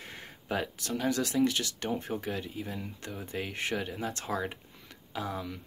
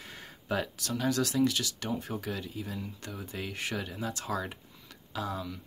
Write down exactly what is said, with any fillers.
But sometimes those things just don't feel good, even though they should, and that's hard. Um,